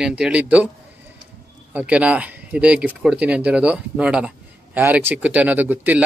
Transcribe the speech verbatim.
ಅಂತ ಹೇಳಿದ್ದು. ಓಕೆನಾ, ಇದೇ ಗಿಫ್ಟ್ ಕೊಡ್ತೀನಿ ಅಂತಿರೋದು. ನೋಡೋಣ ಯಾರಿಗೆ ಸಿಕ್ಕುತ್ತೆ ಅನ್ನೋದು ಗೊತ್ತಿಲ್ಲ.